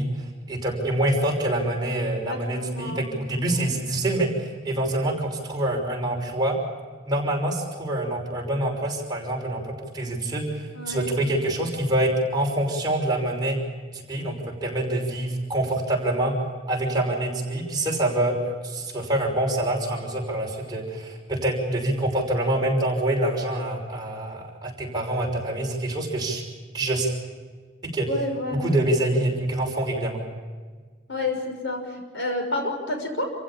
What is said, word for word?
est, un, est moins forte que la monnaie, la monnaie du pays. Fait qu'au début, c'est difficile, mais éventuellement, quand tu trouves un, un emploi, normalement, si tu trouves un, un bon emploi, c'est par exemple un emploi pour tes études, tu vas trouver quelque chose qui va être en fonction de la monnaie du pays, donc qui va te permettre de vivre confortablement avec la monnaie du pays. Puis ça, ça va, tu vas faire un bon salaire, tu seras en mesure par la suite de peut-être de vivre confortablement, même d'envoyer de l'argent à, à, à tes parents, à ta famille. C'est quelque chose que je, que je sais que ouais, ouais. beaucoup de mes amis immigrants font régulièrement. Ouais, c'est ça. Euh, pardon, t'as dit quoi?